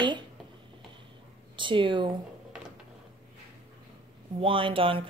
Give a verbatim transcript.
to wind on